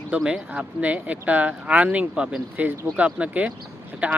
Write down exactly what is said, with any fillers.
মাধ্যমে আপনি একটা আর্নিং পাবেন। ফেসবুকে আপনাকে একটা